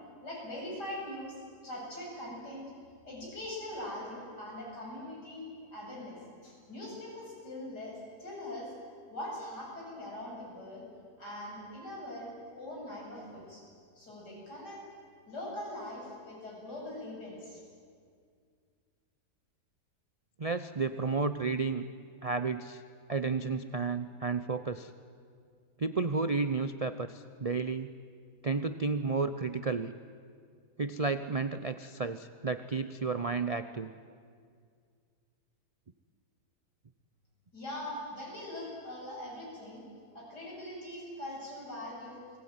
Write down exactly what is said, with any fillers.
like verified news, structured content, educational value and a community awareness. Newspapers still tell us what's happening around the world and in our own neighborhoods. So they connect local life with the global events. Plus, they promote reading habits, attention span, and focus. People who read newspapers daily tend to think more critically. It's like mental exercise that keeps your mind active. Yeah, when we look uh, everything, uh, credibility, cultural value,